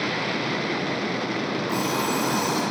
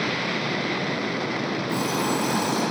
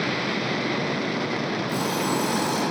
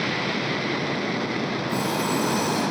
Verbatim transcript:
(no speech)